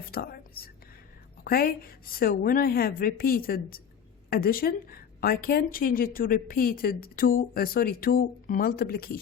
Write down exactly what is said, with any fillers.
times. Okay, so when I have repeated addition, I can change it to repeated to uh, sorry to multiplication.